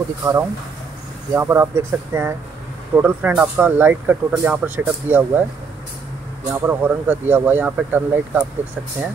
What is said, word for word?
दिखा रहा हूँ। यहाँ पर आप देख सकते हैं टोटल फ्रेंड आपका लाइट का टोटल यहाँ पर सेटअप दिया हुआ है। यहाँ पर हॉर्न का दिया हुआ है, यहाँ पर टर्न लाइट का आप देख सकते हैं।